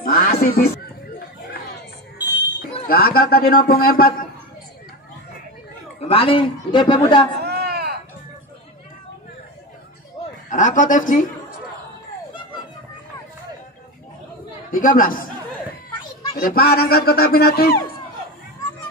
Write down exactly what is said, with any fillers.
Masih bisa. Gagal tadi nopong empat. Kembali I D P Muda. Rakot F C. tiga belas. Ke depan angkat kotak penalti.